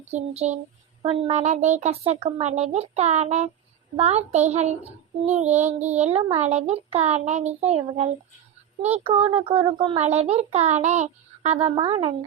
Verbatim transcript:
இருக்கின்றேன். உன் மனதை கசக்கும் அளவிற்கான வார்த்தைகள், நீ ஏங்கி எழும் அளவிற்கான நிகழ்வுகள், நீ கூணு குறுக்கும் அளவிற்கான அவமானங்கள்